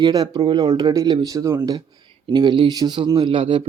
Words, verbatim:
ഈയുടെ approval already ലഭിച്ചതുകൊണ്ട് ഇനി വലിയ ഇഷ്യൂസൊന്നും ഇല്ലാതെ